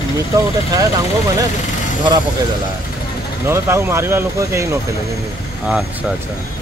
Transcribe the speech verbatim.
मृत गोटे थाए मैंने धरा पकईदेला ना मारिया लोक कहीं नथिले। अच्छा अच्छा